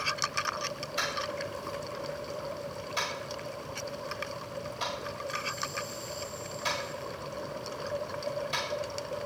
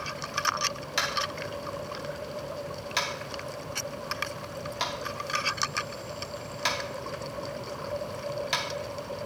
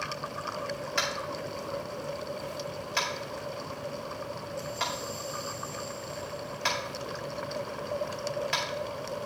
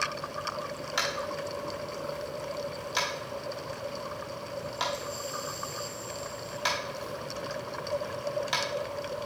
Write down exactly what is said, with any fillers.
(no speech)